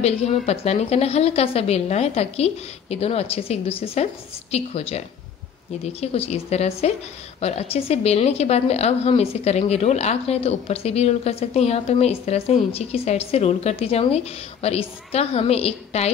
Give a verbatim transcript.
Bell के हमें पतला नहीं करना है, हल्का सा बेलना है ताकि ये दोनों अच्छे से एक दूसरे से स्टिक हो जाए। ये देखिए कुछ इस तरह से। और अच्छे से बेलने के बाद में अब हम इसे करेंगे रोल। आप चाहें तो ऊपर से भी रोल कर सकते हैं। यहाँ पे मैं इस तरह से नीचे की साइड से रोल करती जाऊंगी और इसका हमें एक टाइट